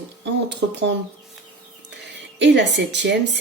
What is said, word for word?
entreprendre. Et la septième,